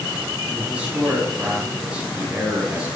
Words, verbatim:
The historic practice, the error has